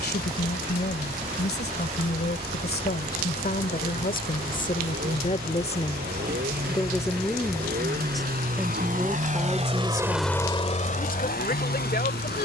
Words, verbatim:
She did not know. Missus Buchan awoke with a start and found that her husband was sitting up in bed listening. There was a moon out and no clouds in the sky. It's come wriggling down from